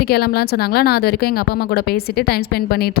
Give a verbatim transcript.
கிளம்பலான்னு சொன்னாங்களா. நான் அது வரைக்கும் எங்கள் அப்பா அம்மா கூட பேசிட்டு டைம் ஸ்பெண்ட் பண்ணிட்டு